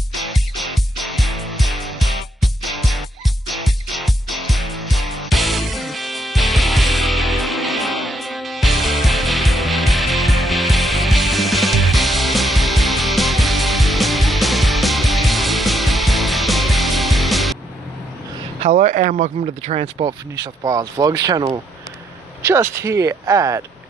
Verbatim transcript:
Hello and welcome to the Transport for New South Wales Vlogs channel. Just here at